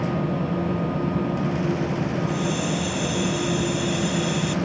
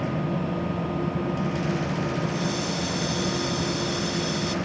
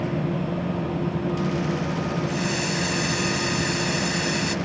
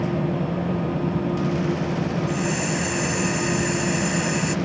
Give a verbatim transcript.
(no speech)